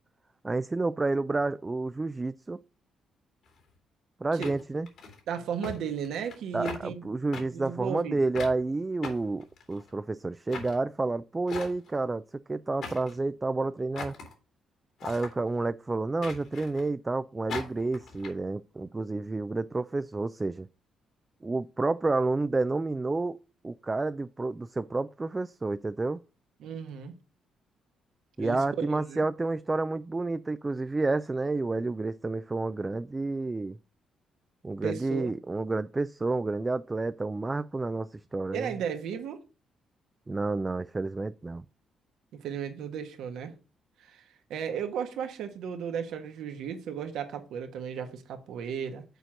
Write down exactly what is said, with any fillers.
Aí ensinou pra ele o, bra... o jiu-jitsu pra Tipo, gente, né? da forma dele, né? Que ele Da- tem O jiu-jitsu da forma desenvolvido. dele. Aí o- os professores chegaram e falaram, pô, e aí, cara, não sei o que, tal, atrasei e tal, bora treinar. Aí o, ca- o moleque falou, não, eu já treinei e tal, com o Hélio Gracie, ele é inclusive o grande professor, ou seja, o próprio aluno denominou o cara de pro- do seu próprio professor, entendeu? Uhum. E Ele a arte escolheu, né? marcial tem uma história muito bonita, inclusive essa, né? E o Hélio Gracie também foi uma grande, um Pessoa. grande, uma grande pessoa, um grande atleta, um marco na nossa história, Ele né? ainda é vivo? Não, não, infelizmente não. Infelizmente não deixou, né? É, eu gosto bastante do, do, da história do jiu-jitsu, eu gosto da capoeira também, já fiz capoeira.